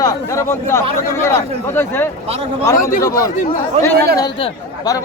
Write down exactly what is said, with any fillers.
তেরো পঞ্চাশ কত হয়েছে বারো